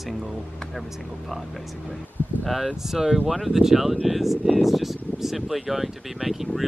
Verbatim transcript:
single, every single part basically. Uh, so one of the challenges is just simply going to be making really